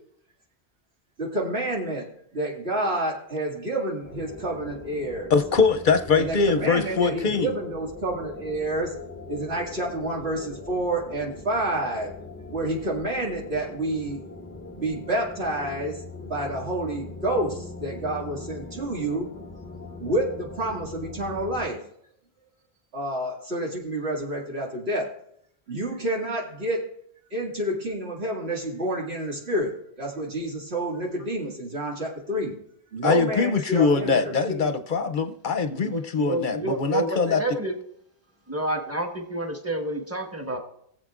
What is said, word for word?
the commandment that God has given his covenant heirs. Of course, that's right there, verse fourteen. He's given those covenant heirs is in Acts chapter one, verses four and five, where he commanded that we be baptized by the Holy Ghost that God will send to you with the promise of eternal life, uh, so that you can be resurrected after death. You cannot get into the kingdom of heaven unless you're born again in the spirit. That's what Jesus told Nicodemus in John chapter three. No I agree with you on that. That's not a problem. I agree with you on that. But when I tell that... No, I, I don't think you understand what he's talking about.